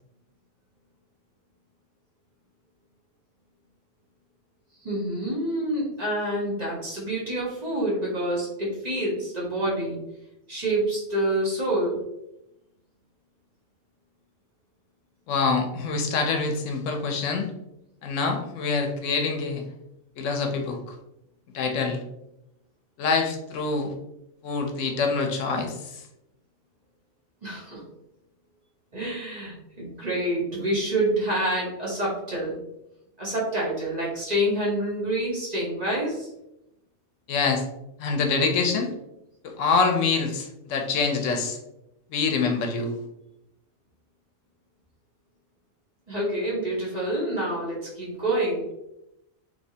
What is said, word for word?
Hmm. And that's the beauty of food because it feeds the body, shapes the soul. Wow, we started with simple question and now we are creating a philosophy book titled Life Through Food, the Eternal Choice. Great. We should had a subtitle, a subtitle like "Staying Hungry, Staying Wise." Yes, and the dedication to all meals that changed us. We remember you. Okay, beautiful. Now let's keep going.